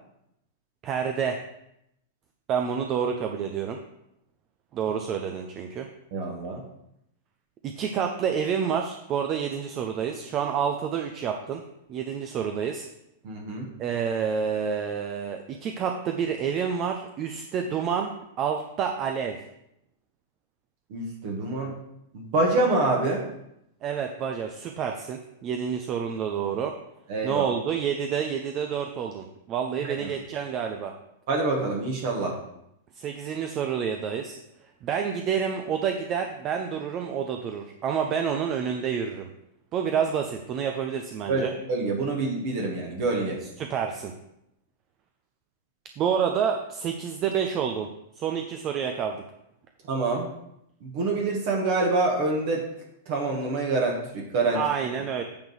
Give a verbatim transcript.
Perde. Ben bunu doğru kabul ediyorum. Doğru söyledin çünkü. Eyvallah. İki katlı evim var. Bu arada yedinci sorudayız. Şu an altıda üç yaptın. Yedinci sorudayız. Hı hı. Ee, iki katlı bir evim var. Üstte duman, altta alev. Üstte duman. Baca mı abi? Evet baca. Süpersin. Yedinci sorun da doğru. Eyvallah. Ne oldu? yedide yedide dört oldun. Vallahi beni geçeceksin galiba. Hadi bakalım inşallah. sekizinci sorudayız. Ben giderim o da gider, ben dururum o da durur. Ama ben onun önünde yürürüm. Bu biraz basit. Bunu yapabilirsin bence. Evet, gölge. Bunu bil, bilirim yani. Gölge. Süpersin. Bu arada sekizde beş oldun. Son iki soruya kaldık. Tamam. Bunu bilirsem galiba önde tamamlamayı garanti. garanti. Aynen öyle.